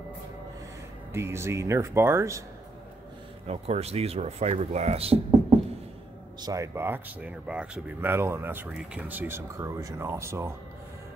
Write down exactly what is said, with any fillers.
D Z Nerf bars. Now, of course, these were a fiberglass side box. The inner box would be metal, and that's where you can see some corrosion also.